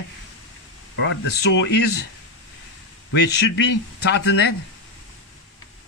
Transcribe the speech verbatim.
Alright, the saw is where it should be. Tighten that.